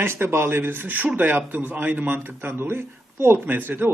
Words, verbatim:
de bağlayabilirsiniz. Şurada yaptığımız aynı mantıktan dolayı voltmetrede